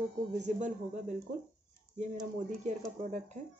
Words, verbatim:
को विजिबल होगा बिल्कुल। ये मेरा मोदी केयर का प्रोडक्ट है।